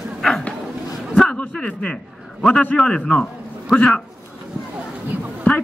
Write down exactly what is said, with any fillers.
さあ、そしてですね、私はですね、こちら